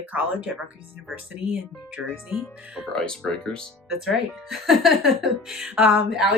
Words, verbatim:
college at Rutgers University in New Jersey. Over icebreakers. That's right. um,